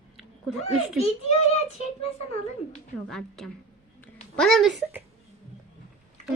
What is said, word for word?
Üstü... Videoya çekmesen olur mu? Yok, atacağım. Bana mı sık?